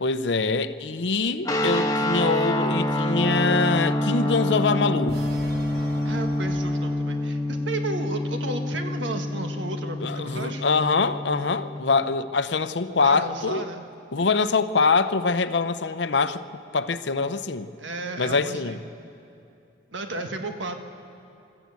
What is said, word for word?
Pois é, e eu tinha, o- eu tinha Kingdoms of Amalur. Ah, eu conheço o jogo de nome também. Mas peraí, mas o outro maluco feio não vai lançar- não lançou outra pra personagem? Aham, aham. Va- Acho que vai lançar um Vai quatro. lançar, né? O Voo vai lançar o quatro, vai, re- vai lançar um remaster pra P C, um negócio assim. É, Mas aí ah, sim. sim. Não, então é Fable quatro.